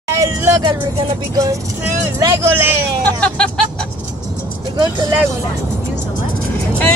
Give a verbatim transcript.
Hey, look, we're gonna be going to Legoland. We're going to Legoland.